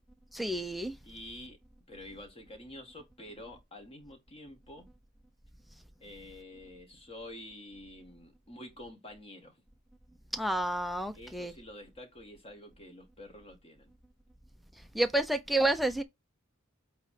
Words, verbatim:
Sí. Y, pero igual soy cariñoso, pero al mismo tiempo eh, soy muy compañero. Ah, Eso ok. sí lo destaco y es algo que los perros no tienen. Yo pensé que ibas a decir